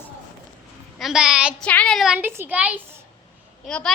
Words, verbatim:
நம்ம சேனல் வந்துச்சு गाइस. இங்க